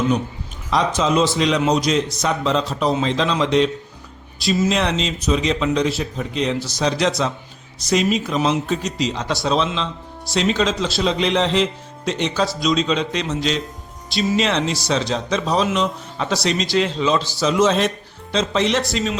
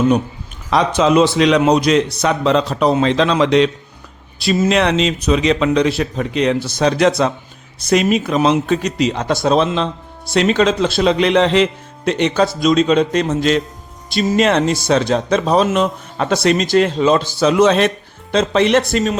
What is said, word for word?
आज चालू असलेल्या मौजे सातबारा खटाव मैदानामध्ये चिमण्या आणि स्वर्गीय पंढरीशेठ फडके यांचा सर्जाचा सेमी क्रमांक किती? आता सर्वांना सेमीकडे लक्ष लागलेलं आहे, ते एकाच जोडीकडे, ते म्हणजे चिमण्या आणि सर्जा. तर भावांनो, आता सेमीचे लॉट्स चालू आहेत. तर पहिल्याच सेमी